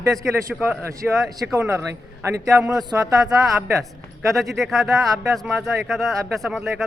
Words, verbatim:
अभ्यास केल्याशिवाय शिवाय शिकवणार नाही आणि त्यामुळं स्वतःचा अभ्यास कदाचित एखादा अभ्यास माझा एखादा अभ्यासामधला एखादा